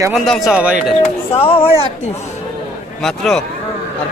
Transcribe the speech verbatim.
কেমন দাম চাওয়া ভাই এটা? চাওয়া ভাই আটত্রিশ মাত্র।